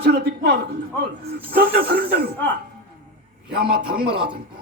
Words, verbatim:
దిక్పాలకులు సందర్శించను యమ ధర్మరాజంట